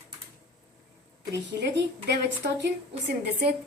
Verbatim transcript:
три хиляди деветстотин осемдесет